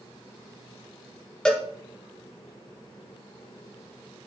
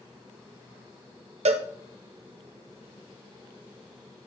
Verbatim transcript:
(no speech)